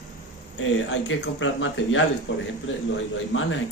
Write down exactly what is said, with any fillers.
Eh, hay que comprar materiales, por ejemplo, los, los imanes hay